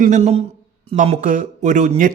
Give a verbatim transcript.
നിന്നും നമുക്ക് ഒരു